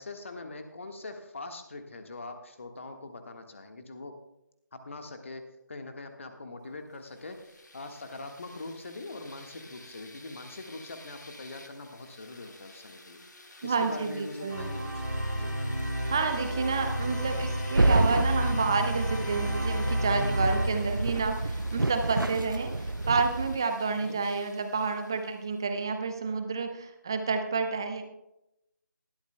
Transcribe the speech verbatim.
ऐसे समय में कौन से फास्ट ट्रिक है जो आप श्रोताओं को बताना चाहेंगे, जो वो अपना सके, कहीं ना कहीं अपने आप को मोटिवेट कर सके, सकारात्मक रूप से भी और मानसिक रूप से भी, क्योंकि मानसिक रूप से अपने आप को तैयार करना बहुत जरूरी होता है उस समय के लिए। हाँ इसके जी, बारे में मुझे बिल्कुल। बताइए कुछ। हाँ, देखिए ना, मतलब इसके अलावा ना हम बाहर नहीं रह सकते जिम की चार दीवारों के अंदर ही ना मतलब फँसे रहें। पार्क में भी आप दौड़ने जाएँ, मतलब पहाड़ों पर ट्रैकिंग करें या फिर समुद्र अ, तट पर टहलें।